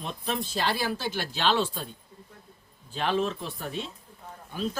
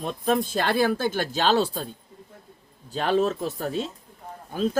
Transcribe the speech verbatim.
మొత్తం శారీ అంతా ఇట్లా జాల్ వస్తుంది, జాల్ వర్క్ వస్తుంది అంతా.